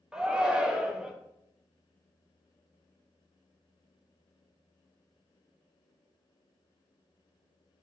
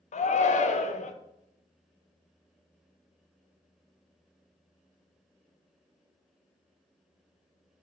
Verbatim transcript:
(no speech)